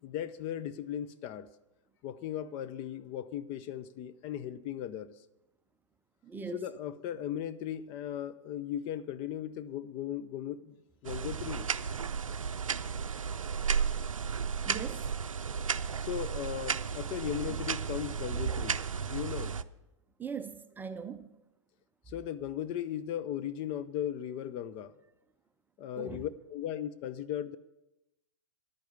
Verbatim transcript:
That's where discipline starts. Waking up early, walking patiently, and helping others. So the Yes. after Aminetri, uh, uh, you can continue with the Go- Go- Gomu- Gangotri. Yes. So uh, after Yamunotri comes Gangotri. Do you know? Yes, I know. So the Gangotri is the origin of the river Ganga. Uh, river Oh. Ganga is considered